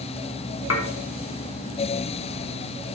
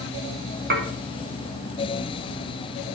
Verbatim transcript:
(no speech)